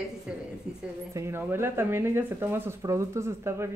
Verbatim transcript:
Sí se ve, sí se ve. Sí, no, ¿verdad? También ella se toma sus productos, está re bien.